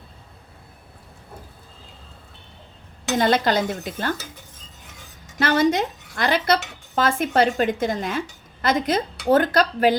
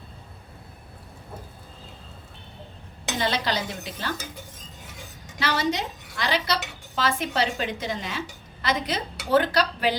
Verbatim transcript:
இது நல்லா கலந்து விட்டுக்கலாம். நான் வந்து அரை கப் பாசி பருப்பு எடுத்திருந்தேன். அதுக்கு ஒரு கப் வெல்லம்